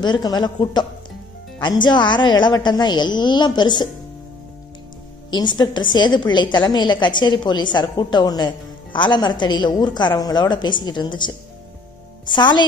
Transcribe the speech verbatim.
பேருக்கு மேல கூட்டம். அஞ்சோ ஆறோ இளவட்டம் தான், எல்லாம் பெருசு. இன்ஸ்பெக்டர் சேது பிள்ளை தலைமையில கச்சேரி போலீசார் கூட்டம் ஒண்ணு ஆலமரத்தடியில ஊர்க்காரவங்களோட பேசிக்கிட்டு இருந்துச்சு. சாலை